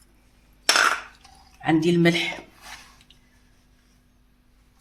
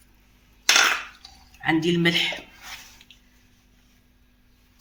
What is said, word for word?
عندي الملح،